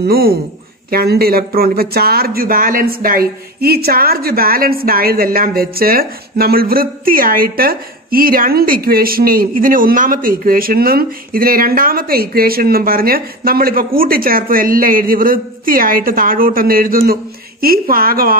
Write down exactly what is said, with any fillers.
രണ്ട് ഇലക്ട്രോൺ. ഇപ്പൊ charge balanced ആയി. ഈ ചാർജ് ബാലൻസ്ഡ് ആയതെല്ലാം വെച്ച് നമ്മൾ വൃത്തിയായിട്ട് ഈ രണ്ട് ഇക്വേഷനെയും, ഇതിനെ ഒന്നാമത്തെ ഇക്വേഷനും ഇതിനെ രണ്ടാമത്തെ ഇക്വേഷൻ എന്നും പറഞ്ഞ് നമ്മളിപ്പോ കൂട്ടിച്ചേർത്ത് എല്ലാം എഴുതി വൃത്തിയായിട്ട് താഴോട്ടൊന്ന് എഴുതുന്നു. ഈ ഭാഗം